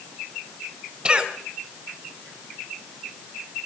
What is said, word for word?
(no speech)